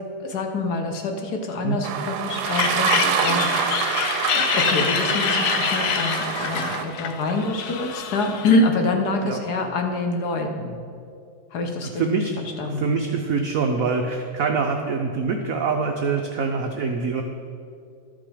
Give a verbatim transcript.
Sag mir mal, das hört sich jetzt so an, als würde man okay, du bist ein bisschen da reingestürzt, ne? Aber dann lag es Ja. eher an den Leuten. Habe ich das Für richtig mich, für verstanden? mich gefühlt schon, weil keiner hat irgendwie mitgearbeitet, keiner hat irgendwie